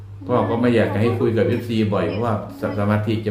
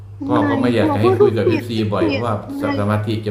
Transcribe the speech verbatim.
พ่อก็ไม่อยากจะให้คุยกับ เอฟ ซี บ่อยเพราะว่าสมาธิจะ